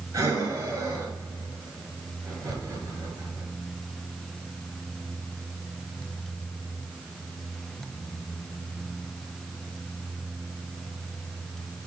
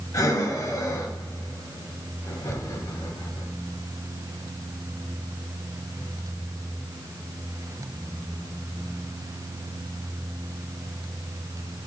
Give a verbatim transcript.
(no speech)